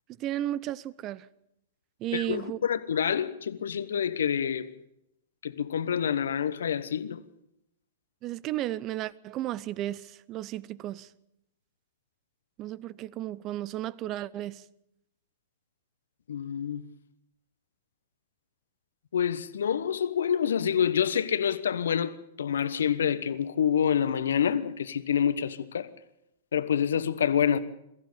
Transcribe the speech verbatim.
Pues tienen mucho azúcar. Pero Y un jugo ju- natural, cien por ciento de que, de, que tú compras la naranja y así, ¿no? pues es que me, me da como acidez los cítricos. No sé por qué, como cuando son naturales. Mm, Pues no, son buenos. O sea, digo, yo sé que no es tan bueno tomar siempre de que un jugo en la mañana, porque sí tiene mucho azúcar, pero pues es azúcar buena.